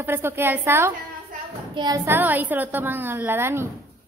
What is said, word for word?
El fresco queda alzado, queda alzado, ahí se lo toman a la Dani.